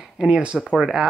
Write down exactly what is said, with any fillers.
Any of the supported apps